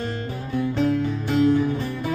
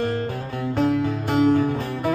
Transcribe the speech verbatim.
(no speech)